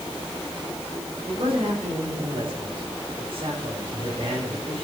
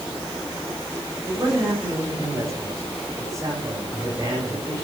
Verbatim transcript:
We're going to have to look at the example of the band